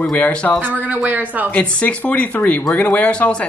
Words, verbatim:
We weigh ourselves. And we're gonna weigh ourselves. It's six forty-three. We're gonna weigh ourselves at